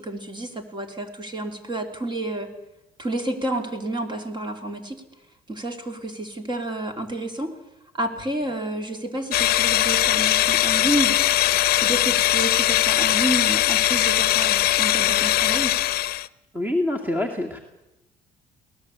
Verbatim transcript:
Comme tu dis, ça pourra te faire toucher un petit peu à tous les, euh, tous les secteurs, entre guillemets, en passant par l'informatique. Donc ça, je trouve que c'est super euh, intéressant. Après, euh, je sais pas si tu as toujours des formations en ligne. Peut-être que tu peux aussi faire ça en ligne, en plus de faire ça dans le cadre de ton travail. Oui, non, c'est vrai, c'est...